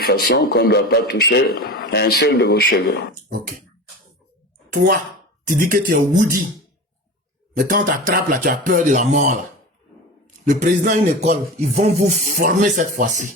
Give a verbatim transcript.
De façon qu'on ne doit pas toucher un seul de vos cheveux. Ok. Toi, tu dis que tu es Woody. Mais quand tu attrapes là, tu as peur de la mort là. Le président d'une école, ils vont vous former cette fois-ci.